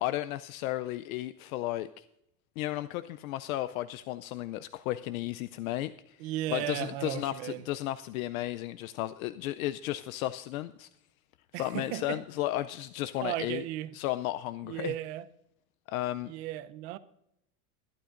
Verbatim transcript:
I don't necessarily eat for like, you know, when I'm cooking for myself, I just want something that's quick and easy to make. Yeah, but it doesn't doesn't have to doesn't have to be amazing. It just has it just, it's just for sustenance. If that makes sense. Like I just just want to eat, so I'm not hungry. Yeah. Um. Yeah. No.